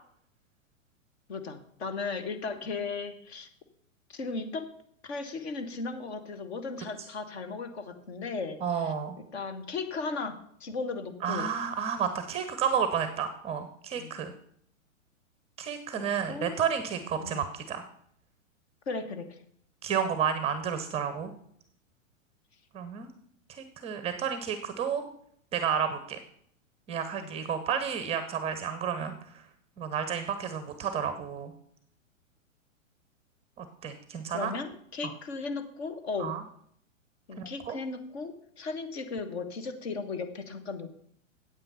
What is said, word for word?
그러자. 나는 일단 걔 지금 입덧할 시기는 지난 것 같아서 뭐든 다 그치. 잘 먹을 것 같은데 어. 일단 케이크 하나 기본으로 놓고 아, 아, 맞다. 케이크 까먹을 뻔했다. 어, 케이크. 케이크는 또 레터링 케이크 업체 맡기자. 그래 그래 그래. 귀여운 거 많이 만들어 주더라고. 그러면 케이크, 레터링 케이크도 내가 알아볼게. 예약할게. 이거 빨리 예약 잡아야지. 안 그러면 이거 날짜 임박해서 못 하더라고. 어때? 괜찮아? 그러면 어, 케이크 해놓고 어 어, 케이크 해놓고 해놓고 사진 찍을 뭐 디저트 이런 거 옆에 잠깐 놓고